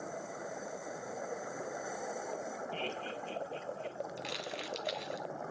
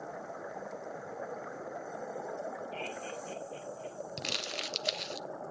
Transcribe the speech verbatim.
(no speech)